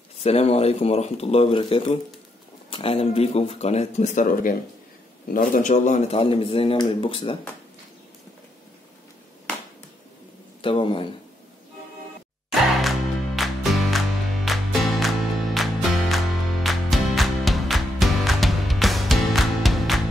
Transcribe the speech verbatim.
السلام عليكم ورحمة الله وبركاته. اهلا بيكم في قناة مستر اورجامي. النهاردة ان شاء الله هنتعلم ازاي نعمل البوكس ده. تابعوا معانا.